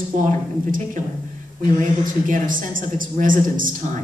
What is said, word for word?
water in particular, we were able to get a sense of its residence time.